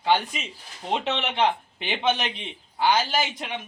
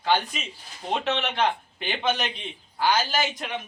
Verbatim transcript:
కలిసి ఫోటోలుగా పేపర్లకి ఆల్లా ఇచ్చడం